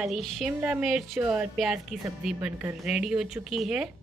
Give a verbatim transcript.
वाली शिमला मिर्च और प्याज की सब्जी बनकर रेडी हो चुकी है।